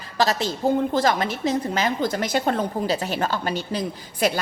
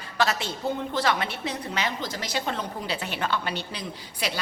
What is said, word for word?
ปกติพุงคุณครูจะออกมานิดนึงถึงแม้คุณครูจะไม่ใช่คนลงพุงเดี๋ยวจะเห็นว่าออกมานิดนึงเสร็จแล้ว